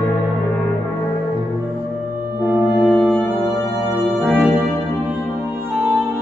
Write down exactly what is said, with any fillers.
(no speech)